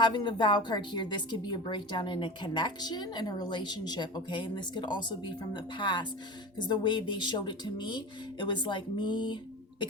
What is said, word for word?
Having the vow card here, this could be a breakdown in a connection and a relationship, okay? And this could also be from the past, because the way they showed it to me, it was like me, it